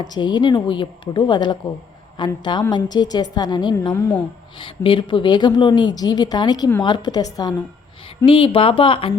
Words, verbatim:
చెయ్యిని నువ్వు ఎప్పుడూ వదలకు. అంతా మంచే చేస్తానని నమ్ము. మెరుపు వేగంలో నీ జీవితానికి మార్పు తెస్తాను. నీ బాబా